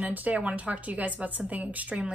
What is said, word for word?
And today I want to talk to you guys about something extremely